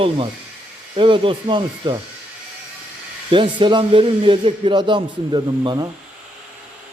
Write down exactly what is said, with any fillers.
olmaz. Evet Osman Usta, ben selam verilmeyecek bir adamsın dedim bana.